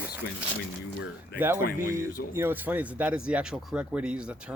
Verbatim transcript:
when when you were like that twenty-one would be, years old? You know, what's funny is that that is the actual correct way to use the term.